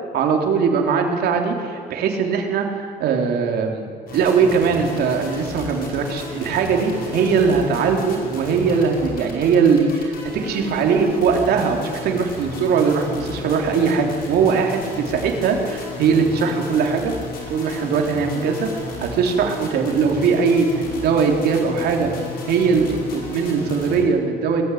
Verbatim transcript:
على طول يبقى معاه البتاعة دي، بحيث إن إحنا آه لا وإيه كمان أنت لسه ما كملتلكش الحاجة دي، هي اللي هتعالجه وهي اللي هت- يعني هي اللي هتكشف عليه في وقتها، مش محتاج يروح للدكتور ولا يروح المستشفى ولا يروح أي حاجة، وهو قاعد في ساعتها هي اللي تشرح له كل حاجة، تقول له إحنا دلوقتي هنعمل كذا، هتشرح وتعمل لو في أي دواء يتجاب أو حاجة، هي اللي تطلب من الصيدلية إن الدواء